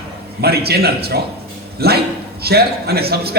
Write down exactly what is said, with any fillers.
મારી ચેનલ છો, like, share અને સબસ્ક્રાઇબ